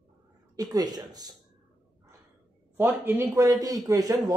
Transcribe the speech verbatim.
equations. For inequality equation,